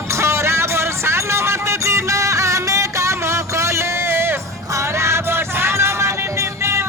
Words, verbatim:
ଖରା ବର୍ଷା ନ ମାତେ ଦିନ ଆମେ କାମ କଲେ ଖରା ବର୍ଷା ନ ମାନେ ଦିନେ